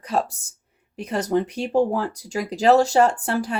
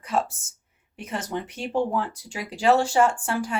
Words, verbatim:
cups, because when people want to drink a Jello shot, sometimes